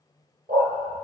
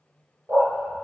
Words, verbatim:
(no speech)